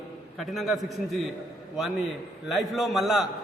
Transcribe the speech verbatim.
కఠినంగా శిక్షించి వారిని లైఫ్లో మళ్ళా